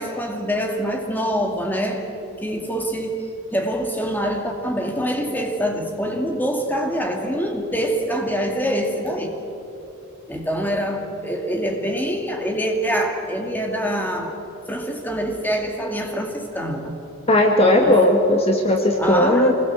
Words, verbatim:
com as ideias mais novas, né? Que fosse revolucionário também. Então ele fez essa escolha e mudou os cardeais. E um desses cardeais é esse daí. Então era, ele é bem, ele é, ele é da franciscana, ele segue essa linha franciscana. Ah, então é bom, vocês franciscanos. Ah,